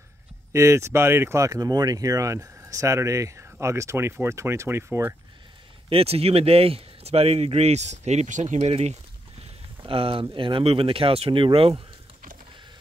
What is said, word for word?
It's about eight o'clock in the morning here on Saturday, August twenty-fourth, twenty twenty-four. It's a humid day. It's about eighty degrees, eighty percent humidity. Um, and I'm moving the cows to a new row.